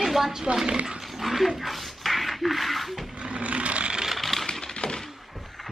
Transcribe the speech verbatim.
Watch করো।